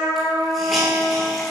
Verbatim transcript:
(no speech)